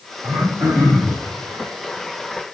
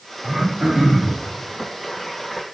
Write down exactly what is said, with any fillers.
(no speech)